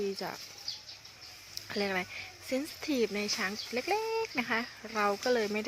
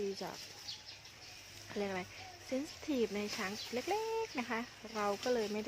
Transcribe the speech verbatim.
ที่จะเรียกอะไรเซนซิทีฟในช้างเล็กๆนะคะเราก็เลยไม่ได้